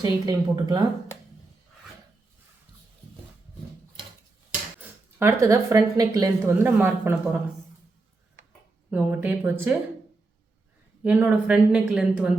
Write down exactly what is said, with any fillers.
Straight line போட்டுக்கலாம். அடுத்ததாக front neck length வந்து நம்ம மார்க் பண்ண போகிறோம். இங்கே உங்கள் டேப் வச்சு என்னோடய ஃப்ரண்ட் நெக் லென்த் வந்து